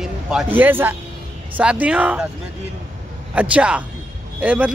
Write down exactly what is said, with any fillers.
ये सा, साथियों अच्छा, ए मतलब